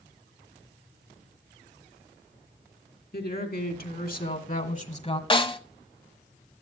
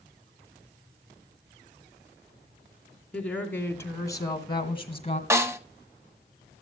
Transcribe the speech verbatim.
It arrogated to herself that which was godly.